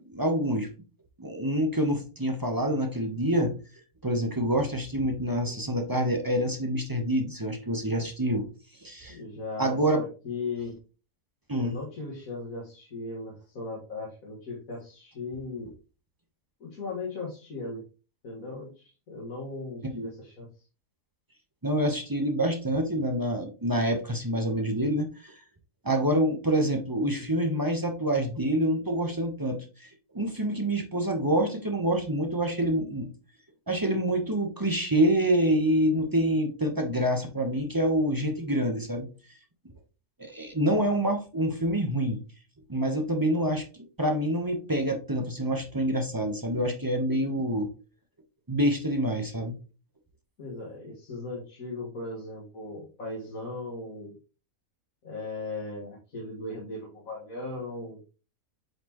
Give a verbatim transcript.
alguns. Um que eu não tinha falado naquele dia, por exemplo, que eu gosto de assistir muito na sessão da tarde, é A Herança de mister Deeds. Eu acho que você já assistiu. Já. Agora... que hum. eu não tive chance de assistir ele na sessão da tarde, eu tive que assistir... Ultimamente eu assisti ele, entendeu? Eu não tive essa chance. Não, eu assisti ele bastante na, na, na época, assim, mais ou menos dele, né? Agora, por exemplo, os filmes mais atuais dele eu não tô gostando tanto. Um filme que minha esposa gosta, que eu não gosto muito, eu acho ele, acho ele muito clichê e não tem tanta graça pra mim, que é o Gente Grande, sabe? Não é uma, um filme ruim, mas eu também não acho que, pra mim, não me pega tanto, assim, não acho tão engraçado, sabe? Eu acho que é meio besta demais, sabe? Pois é, esses antigos, por exemplo, Paizão, é, aquele do Herdeiro Bobalhão,